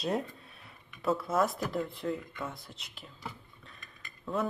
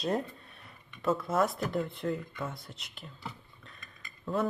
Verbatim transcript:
покласти до цієї пасочки. Вона